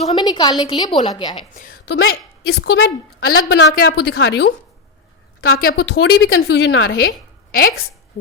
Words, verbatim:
जो हमें निकालने के लिए बोला गया है। तो मैं इसको मैं अलग बना के आपको दिखा रही हूँ ताकि आपको थोड़ी भी कंफ्यूजन ना रहे। एक्स